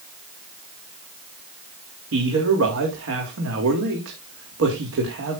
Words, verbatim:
He had arrived half an hour late, but he could have